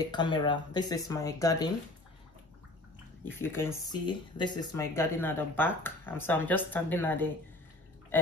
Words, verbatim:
the camera. This is my garden. If you can see, this is my garden at the back. Um, so I'm just standing at the